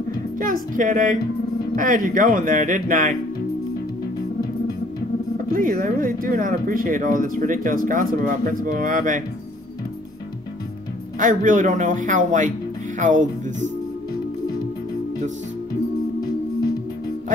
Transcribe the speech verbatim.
Just kidding. I had you going there, didn't I? But please, I really do not appreciate all this ridiculous gossip about Principal Uabe. I really don't know how, like, how this just...